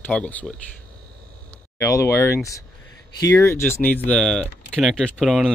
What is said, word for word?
toggle switch. Okay, all the wirings here, it just needs the connectors put on